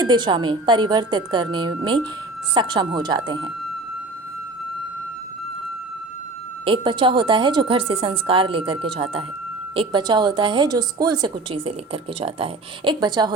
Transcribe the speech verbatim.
दिशा में परिवर्तित करने में सक्षम हो जाते हैं। एक बच्चा होता है जो घर से संस्कार लेकर के जाता है, एक बच्चा होता है जो स्कूल से कुछ चीज़ें लेकर के जाता है, एक बच्चा